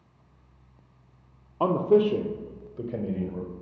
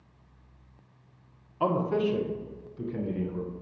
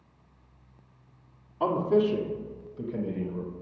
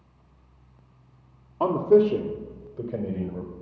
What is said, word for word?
On the fishing, the Canadian